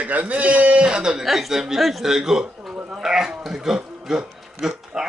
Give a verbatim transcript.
Attends, go. Go, go, go.